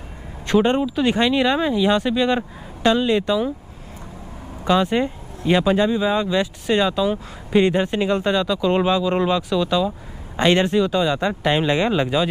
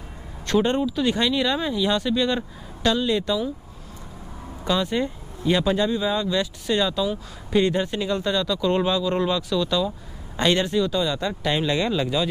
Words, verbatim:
छोटा रूट तो दिखाई नहीं रहा। मैं यहाँ से भी अगर टर्न लेता हूँ, कहाँ से, यह पंजाबी बाग वेस्ट से जाता हूँ, फिर इधर से निकलता जाता हूँ करोल बाग वरोल बाग से होता हुआ, इधर से होता हुआ जाता है। टाइम लगेगा, लग जाओ।